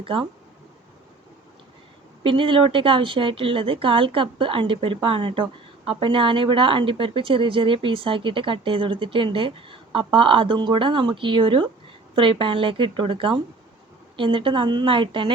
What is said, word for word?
എടുക്കാം. പിന്നെ ഇതിലോട്ടേക്ക് ആവശ്യമായിട്ടുള്ളത് കാൽ കപ്പ് അണ്ടിപ്പരിപ്പാണ് കേട്ടോ. അപ്പോൾ ഞാനിവിടെ അണ്ടിപ്പരിപ്പ് ചെറിയ ചെറിയ പീസാക്കിയിട്ട് കട്ട് ചെയ്ത് കൊടുത്തിട്ടുണ്ട്. അപ്പോൾ അതും കൂടെ നമുക്ക് ഈ ഒരു ഫ്രൈ പാനിലേക്ക് ഇട്ട് കൊടുക്കാം. എന്നിട്ട് നന്നായിട്ട് തന്നെ